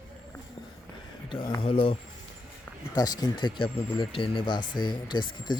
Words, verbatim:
এটা হলো তাসকিন থেকে আপনি বুলেট ট্রেনে বাসে টেস্কিতে